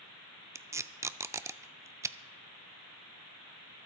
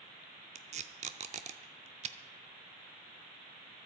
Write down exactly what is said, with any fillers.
(no speech)